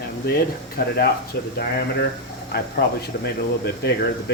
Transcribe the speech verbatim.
and lid, cut it out to the diameter. I probably should have made it a little bit bigger. The